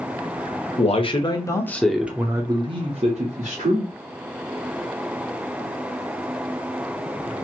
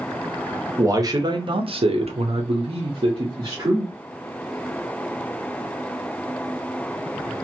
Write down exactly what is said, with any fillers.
Why should I not say it when I believe that it is true?